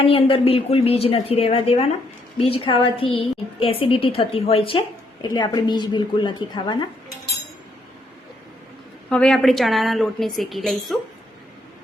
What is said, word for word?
ની અંદર બિલકુલ બીજ નથી રહેવા દેવાના. બીજ ખાવાથી એસિડિટી થતી હોય છે, એટલે આપણે બીજ બિલકુલ નથી ખાવાના. હવે આપણે ચણાના લોટને શેકી લઈશું.